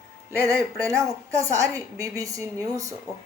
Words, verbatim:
లేదా ఎప్పుడైనా ఒక్కసారి బీబీసీ న్యూస్